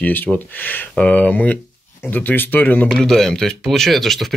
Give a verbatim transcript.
есть. Вот мы вот эту историю наблюдаем. То есть получается, что в